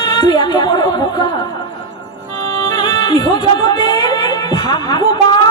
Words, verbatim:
তুই এত বড় বোকা, ইহ জগতের ভাগ্যবান